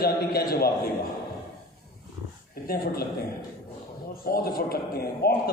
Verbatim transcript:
आदमी क्या जवाब देगा? कितने फुट लगते हैं? बहुत फुट लगते हैं। बहुत